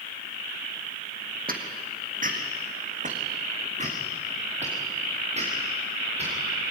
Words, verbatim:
(no speech)